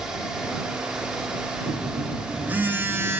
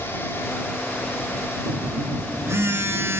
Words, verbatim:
(no speech)